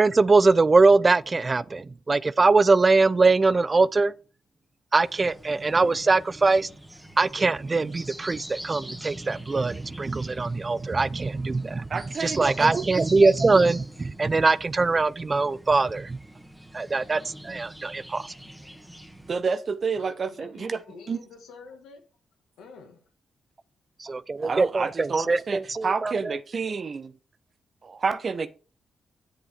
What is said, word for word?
principles of the world, that can't happen. Like if I was a lamb laying on an altar, I can't, and I was sacrificed, I can't then be the priest that comes and takes that blood and sprinkles it on the altar. I can't do that. Just like I can't be a son and then I can turn around and be my own father. Uh, that, that's uh, no, impossible. So that's the thing. Like I said, you don't need the servant. Mm. So can we I, don't, I just don't understand. How can the king? How can the